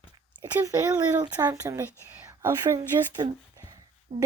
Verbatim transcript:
It took very little time to make offering just the